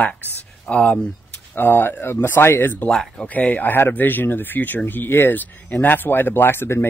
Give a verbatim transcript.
blacks. Um, uh, Messiah is black, okay? I had a vision of the future, and he is, and that's why the blacks have been made